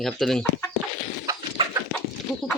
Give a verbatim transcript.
ครับตัวหนึ่ง